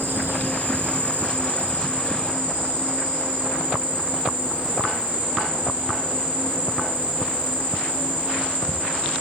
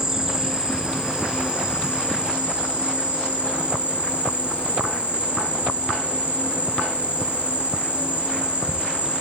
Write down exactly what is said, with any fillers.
(no speech)